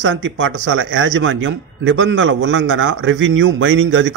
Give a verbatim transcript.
శాంతి పాఠశాల యాజమాన్యం నిబంధనల ఉల్లంఘన రెవెన్యూ మైనింగ్ అధికారులు